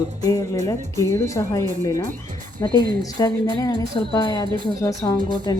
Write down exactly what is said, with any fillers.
ಗೊತ್ತೇ ಇರಲಿಲ್ಲ, ಕೇಳು ಸಹ ಇರಲಿಲ್ಲ. ಮತ್ತು ಇನ್ಸ್ಟಾದಿಂದನೇ ನನಗೆ ಸ್ವಲ್ಪ ಯಾವುದೇ ಹೊಸ ಸಾಂಗು ಟ್ರೆಂಡ್